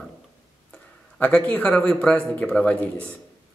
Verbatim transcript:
А какие хоровые праздники проводились?